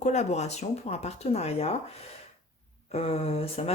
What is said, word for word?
collaboration, pour un partenariat. Euh, ça m'a